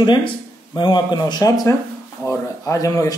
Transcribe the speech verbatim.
students, मैं हूं आपका नौशाद सर और आज हम लोग